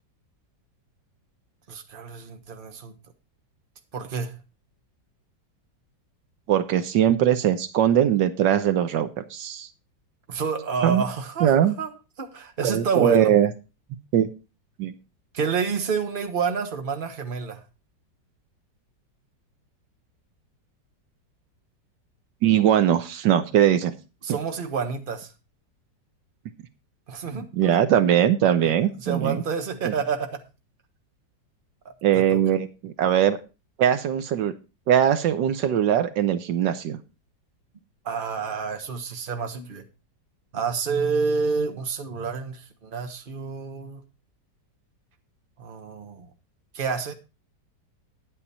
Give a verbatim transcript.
Los cables de internet son... tan- ¿Por qué? Porque siempre se esconden detrás de los routers. Fu- Ah, ya. ah, Ese está bueno. Pues, sí. Sí. ¿Qué le dice una iguana a su hermana gemela? Iguano, no, ¿qué le dicen? Somos iguanitas. Ya, también, también, ¿Se también. aguanta ese? Te toca. Eh, a ver, ¿qué hace un celu- ¿qué hace un celular en el gimnasio? Ah, eso sí se me hace que hace un celular en el gimnasio. Oh, ¿qué hace?